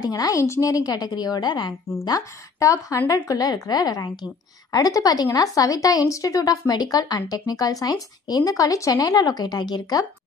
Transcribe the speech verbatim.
பார்த்தீங்கன்னா engineering கேட்டகரியோட ranking தான் top ஹண்ட்ரட்குள்ளே இருக்கிற ரேங்கிங். அடுத்து பார்த்தீங்கன்னா Savitha institute of medical and technical science. இந்த காலேஜ் சென்னையில் லொக்கேட் ஆகியிருக்கு.